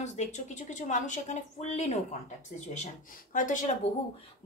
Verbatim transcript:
দেখছো, কিছু কিছু মানুষ এখানে ফুললি নো কন্ট্যাক্ট সিচুয়েশন, হয়তো সেটা বহু